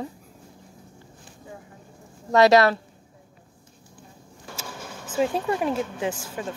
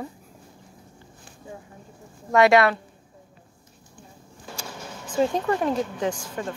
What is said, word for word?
Lie down. So I think we're going to get this for the